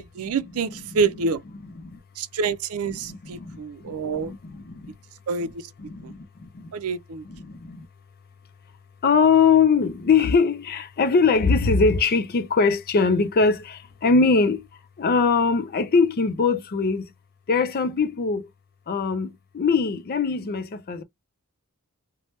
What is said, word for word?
Do you think failure strengthens people or it discourages people? What do you think? Um, I feel like this is a tricky question because I mean, um, I think in both ways there are some people. Um, me, let me use myself as